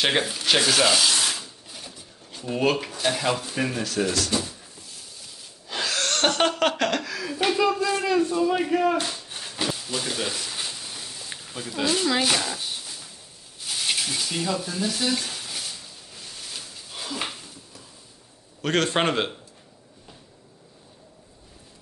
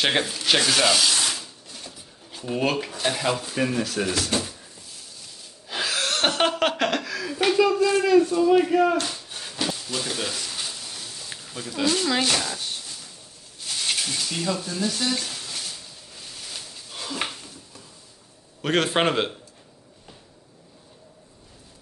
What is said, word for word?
Check it. Check this out. Look at how thin this is. That's how thin it is. Oh my gosh. Look at this. Look at this. Oh my gosh. You see how thin this is? Look at the front of it.